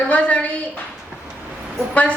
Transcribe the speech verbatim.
सर्वजणी उपास